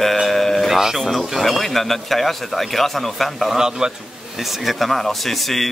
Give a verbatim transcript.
Euh, grâce, à nos fans. Ben oui, notre, notre carrière, c'est grâce à nos fans. On leur doit tout. Et exactement. Alors, c'est